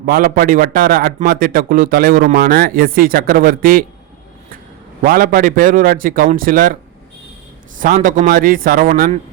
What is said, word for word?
வாழப்பாடி வட்டார அட்மா திட்டக்குழு தலைவருமான எஸ் சி சக்கரவர்த்தி, வாழப்பாடி பேரூராட்சி கவுன்சிலர் சாந்தகுமாரி சரவணன்,